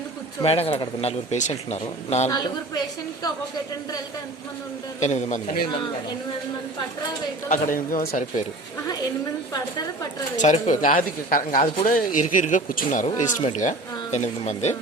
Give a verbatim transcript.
Madam గారు అక్కడ నలుగురు పేషెంట్లు ఉన్నారు. నలుగురు పేషెంట్ ఒక్కొక్క అటెండర్ వెళ్తే ఎంతమంది ఉంటారు? ఎనిమిది మంది. ఎనిమిది మంది పట్టరా అక్కడ ఎనిమిది మంది సరిపోయారు. ఎనిమిది పడతారా పట్టరా సరిపోయారు. అది అది కూడా ఇరుగు ఇరుగా కూర్చున్నారు ఎస్టిమేట్ గా ఎనిమిది మంది.